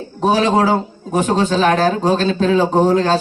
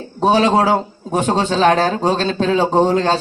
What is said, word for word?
గోలగూడెం గుసగుసలాడారు. గోకని పెళ్లిలో గోవులు